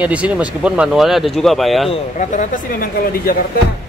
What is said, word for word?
Di sini meskipun manualnya ada juga Pak ya. Rata-rata sih memang kalau di Jakarta